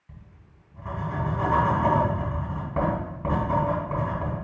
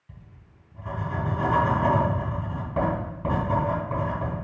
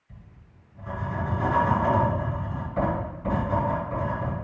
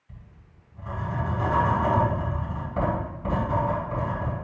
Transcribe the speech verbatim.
(no speech)